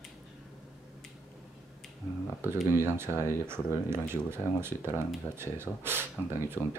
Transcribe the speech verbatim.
어, 압도적인 위상차의 불을 이런 식으로 사용할 수 있다는 것 자체에서 상당히 좀